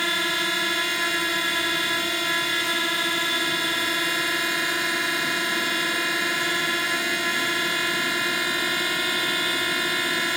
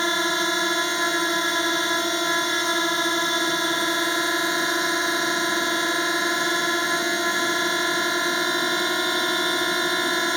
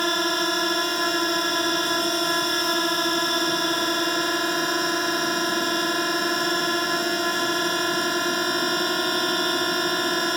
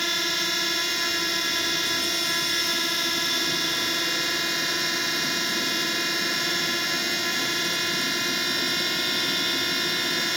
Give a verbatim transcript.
(no speech)